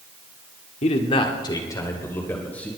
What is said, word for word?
He did not take time to look up and see